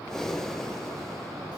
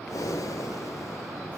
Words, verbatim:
(no speech)